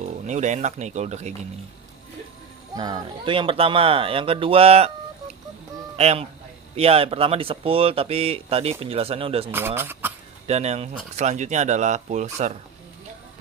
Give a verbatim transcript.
Tuh, ini udah enak nih kalau udah kayak gini. Nah, itu yang pertama. Yang kedua, eh yang ya yang pertama disepul, tapi tadi penjelasannya udah semua. Dan yang selanjutnya adalah pulser.